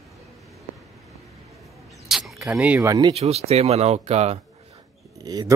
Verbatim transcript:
కానీ ఇవన్నీ చూస్తే మనం ఒక ఏదో